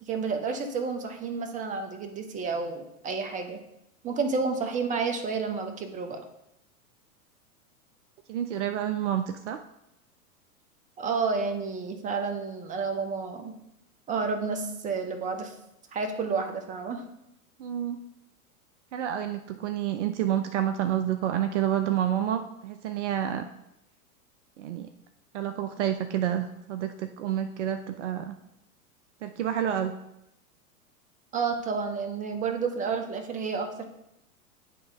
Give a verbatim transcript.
كان بتقدرش تسيبهم صاحيين مثلا عند جدتي او اي حاجة، ممكن تسيبهم صاحيين معايا شوية لما بكبروا بقى. اكيد انتي قريبة اوي من مامتك صح؟ اه يعني فعلا انا وماما اقرب ناس لبعض في حياة كل واحدة، فاهمة. مم. حلو اوي انك تكوني انتي ومامتك عامة اصدقاء. انا كده برضه مع ماما، بحس ان هي يعني علاقة مختلفة كده، صديقتك امك كده بتبقى تركيبة حلوة اوي. اه طبعا، لان برضه في الاول وفي الاخر هي اكتر